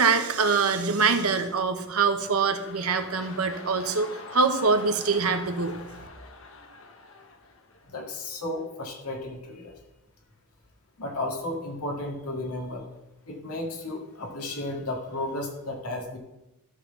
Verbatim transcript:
Back a reminder of how far we have come, but also how far we still have to go. That's so frustrating to hear, but also important to remember. It makes you appreciate the progress that has been.